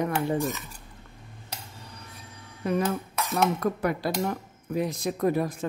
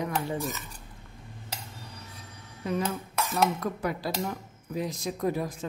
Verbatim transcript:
നല്ലത്. പിന്നെ നമുക്ക് പെട്ടെന്ന് വിശക്കും ഒരു ദിവസം